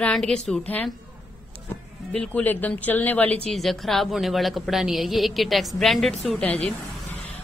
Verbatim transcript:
Brand के suit हैं, बिल्कुल एकदम चलने वाली चीज है, खराब होने वाला कपड़ा नहीं है। ये एक के टैक्स ब्रांडेड सूट है जी।